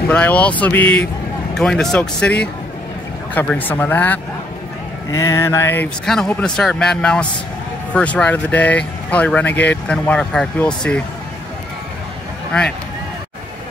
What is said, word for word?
But I will also be going to Soak City, covering some of that. And I was kind of hoping to start Mad Mouse, first ride of the day, probably Renegade, then Water Park. We will see. All right.